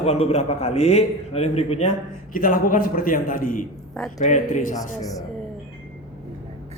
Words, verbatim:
lakukan beberapa kali, lalu yang berikutnya kita lakukan seperti yang tadi, Petrisase.